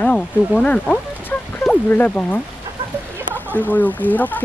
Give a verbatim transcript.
요거는 엄청 큰 물레방아. 그리고 여기 이렇게